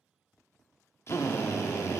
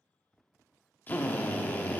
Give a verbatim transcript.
(no speech)